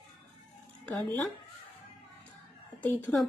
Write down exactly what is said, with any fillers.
काढला. आता इथून